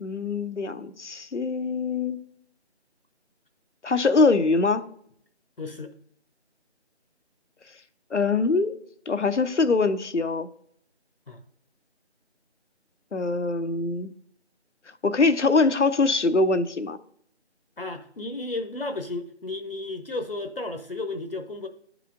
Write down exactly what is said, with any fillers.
嗯，两栖，它是鳄鱼吗？不是。嗯，我还剩四个问题哦。嗯。嗯，我可以超问超出十个问题吗？啊，你你那不行，你你就说到了十个问题就公布。